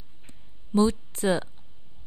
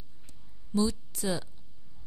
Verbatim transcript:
むっつ